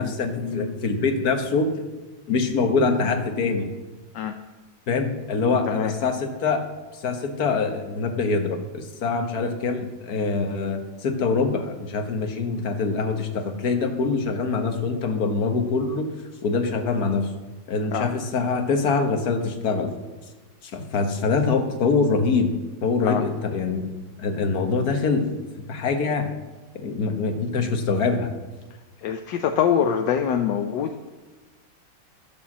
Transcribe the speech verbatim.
نفسك في البيت نفسه مش موجود عند حد تاني، مم. فاهم؟ اللي هو انا تمام. الساعه ستة الساعه ستة المنبه يضرب، الساعه مش عارف كام، آه ستة وربع مش عارف الماشين بتاعت القهوه تشتغل، تلاقي ده كله شغال مع نفسه وانت مبرمجه كله، وده مش شغال مع نفسه. مش عارف اه الساعه تسعة الغساله تشتغل. ف- ف- فده تو- تطور رهيب، تطور رهيب. اه انت يعني الموضوع داخل في حاجه م- م- انت مش مستوعبها. في تطور دايما موجود